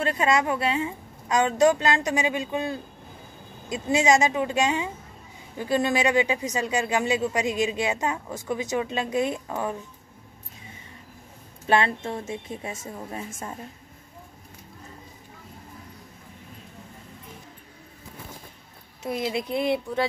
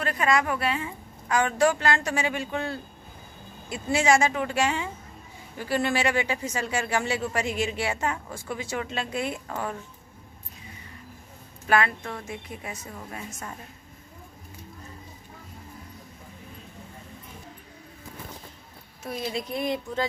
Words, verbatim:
पूरे ख़राब हो गए हैं और दो प्लांट तो मेरे बिल्कुल इतने ज़्यादा टूट गए हैं क्योंकि उनमें मेरा बेटा फिसल कर गमले के ऊपर ही गिर गया था, उसको भी चोट लग गई और प्लांट तो देखिए कैसे हो गए हैं सारे। तो ये देखिए ये पूरा